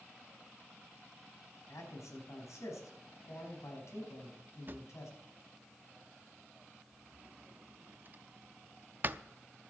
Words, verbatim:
Atkinson found cysts gathered by a tapeworm in the intestine.